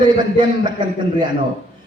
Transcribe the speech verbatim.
Ibang din nakalkan riano.